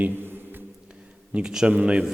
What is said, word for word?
nikczemnej